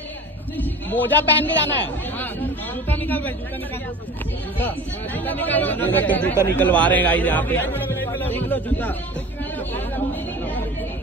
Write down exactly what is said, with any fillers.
मोजा पहन के जाना है। जूता निकाल भाई, जूता निकाल, जूता जूता निकाल। जूता निकलवा रहे हैं गाइस यहाँ पे। देख लो जूता।